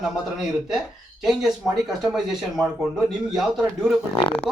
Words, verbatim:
ನಮ್ಮ ಹತ್ರನೇ ಇರುತ್ತೆ. ಚೇಂಜಸ್ ಮಾಡಿ ಕಸ್ಟಮೈಸೇಷನ್ ಮಾಡಿಕೊಂಡು ನಿಮ್ಗೆ ಯಾವ ಥರ ಡ್ಯೂರಬಿಲಿಟಿ ಬೇಕೋ